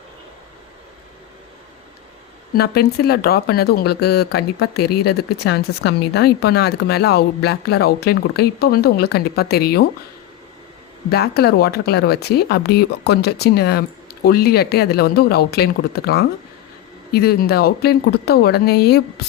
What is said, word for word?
நான் பென்சிலில் ட்ரா பண்ணது உங்களுக்கு கண்டிப்பாக தெரியறதுக்கு சான்சஸ் கம்மி தான். இப்போ நான் அதுக்கு மேலே அவுட் பிளாக் கலர் அவுட்லைன் கொடுக்க இப்போ வந்து உங்களுக்கு கண்டிப்பாக தெரியும். பிளாக் கலர் வாட்டர் கலர் வச்சு அப்படி கொஞ்சம் சின்ன ஒல்லியாட்டி அதில் வந்து ஒரு அவுட்லைன் கொடுத்துக்கலாம். இது இந்த அவுட்லைன் கொடுத்த உடனேயே